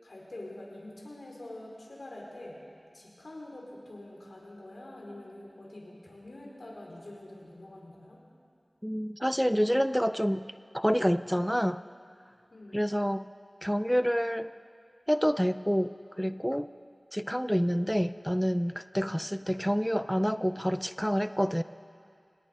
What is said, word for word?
갈 때 우리가 인천에서 출발할 때 직항으로 보통 가는 거야? 아니면은 어디 뭐 경유했다가 뉴질랜드로 넘어가는 거야? 음, 사실 뉴질랜드가 좀 거리가 있잖아. 음. 그래서 경유를 해도 되고, 그리고 직항도 있는데 나는 그때 갔을 때 경유 안 하고 바로 직항을 했거든.